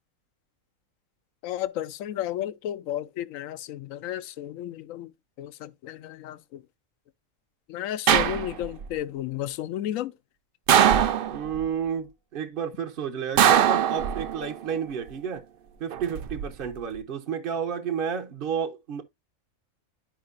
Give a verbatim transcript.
और दर्शन रावल तो बहुत ही नया सिंगर है। सोनू निगम हो सकते हैं या फिर मैं सोनू निगम पे बोलूंगा, सोनू निगम। हम्म, एक बार फिर सोच ले। अब एक लाइफ लाइन भी है, ठीक है, फिफ्टी फिफ्टी परसेंट वाली। तो उसमें क्या होगा कि मैं दो